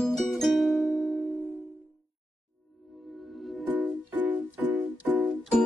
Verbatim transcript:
(no speech)